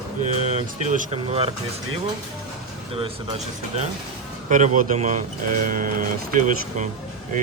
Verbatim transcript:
стрілочками вверх і вліво. Дивися, далі сюди. Переводимо е, стрілочку